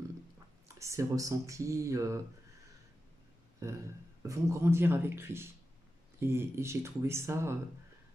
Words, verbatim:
ces ressentis euh, euh, vont grandir avec lui. Et, et j'ai trouvé ça euh,